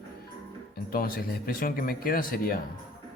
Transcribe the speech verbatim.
Entonces la expresión que me queda sería